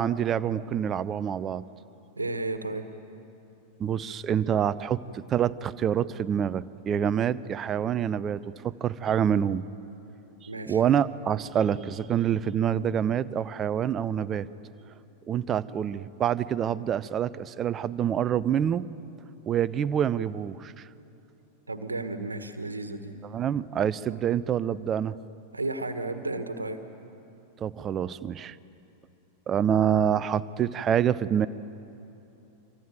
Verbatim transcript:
عندي لعبة ممكن نلعبوها مع بعض. إيه. بص انت هتحط ثلاث اختيارات في دماغك، يا جماد يا حيوان يا نبات، وتفكر في حاجة منهم، ماشي. وانا هسألك اذا كان اللي في دماغك ده جماد او حيوان او نبات، وانت هتقولي. بعد كده هبدأ اسألك اسئلة لحد ما اقرب منه، ويا جيبه يا ما جيبهوش. طب جامد، ماشي، لذيذة دي. تمام، عايز تبدأ انت ولا ابدأ انا؟ اي حاجة، ابدأ انت طيب. طب خلاص ماشي. انا حطيت حاجة في دماغي.